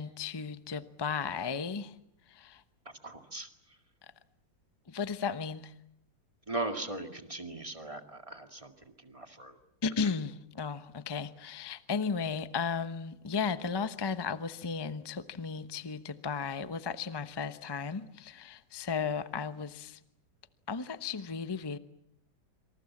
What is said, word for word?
to Dubai. Of course. What does that mean? No, sorry, continue. Sorry, I, I had something in my throat. Oh, okay. Anyway, um, yeah, the last guy that I was seeing took me to Dubai. It was actually my first time. So I was, I was actually really, really